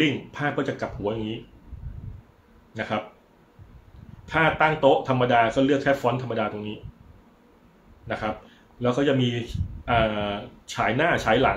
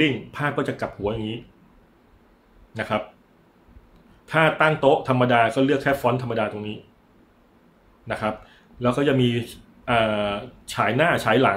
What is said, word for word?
วิ่งผ้าก็จะกลับหัวอย่างนี้นะครับถ้าตั้งโต๊ะธรรมดาก็เลือกแค่ฟอนต์ธรรมดาตรงนี้นะครับแล้วก็จะมีฉายหน้าฉายหลัง